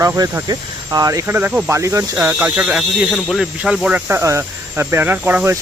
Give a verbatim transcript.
হয়ে থাকে। আর এখানে দেখো বালিগঞ্জ কালচারাল অ্যাসোসিয়েশন বলে বিশাল বড় একটা ব্যানার করা হয়েছে।